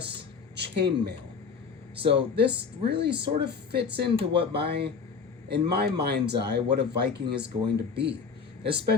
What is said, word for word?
chainmail. So this really sort of fits into what my, in my mind's eye, what a Viking is going to be, especially